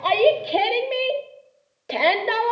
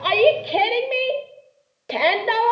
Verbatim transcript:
Are you kidding me? ten dollars?